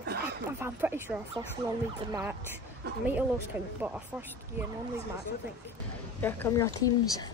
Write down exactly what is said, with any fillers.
I'm pretty sure our first non-league match, I might have lost count, but our first year non-league match, I think. Here come your teams.